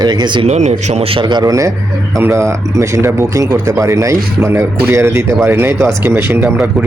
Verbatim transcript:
রেখেছিল, নেট সমস্যার কারণে আমরা মেশিনটা বুকিং করতে পারি নাই, মানে কুরিয়ারে দিতে পারি নাই। তো আজকে মেশিনটা আমরা